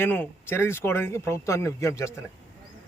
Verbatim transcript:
నేను చర్య తీసుకోవడానికి ప్రభుత్వాన్ని విజ్ఞప్తి చేస్తున్నాను.